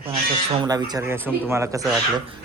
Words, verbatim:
पण असं सोमला विचारूया, सोम तुम्हाला कसं वाटलं